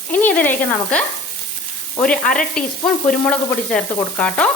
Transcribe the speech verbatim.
ഇനി ഇതിലേക്ക് നമുക്ക് ഒരു അര ടീസ്പൂൺ കുരുമുളക് പൊടി ചേർത്ത് കൊടുക്കാം കേട്ടോ.